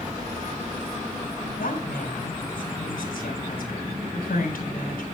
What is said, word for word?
That man is referring to